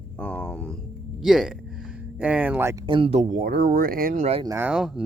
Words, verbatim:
Um, yeah. And like in the water we're in right now,